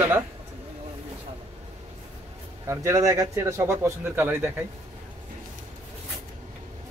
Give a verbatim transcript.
না, কারণ যেটা দেখাচ্ছে এটা সবার পছন্দের কালারই দেখাই।